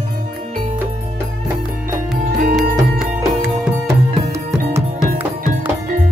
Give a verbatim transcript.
(no speech)